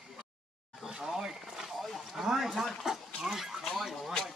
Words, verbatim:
Thôi, thôi, thôi, thôi, thôi, thôi.